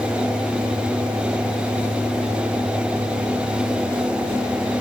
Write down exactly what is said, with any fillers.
(no speech)